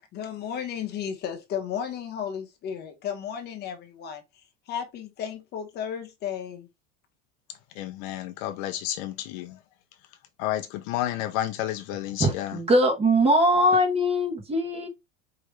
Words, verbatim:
Good morning, Jesus. Good morning, Holy Spirit. Good morning, everyone. Happy, thankful Thursday. Amen. God bless you. Same to you. All right. Good morning, Evangelist Valencia. Good morning, Jesus.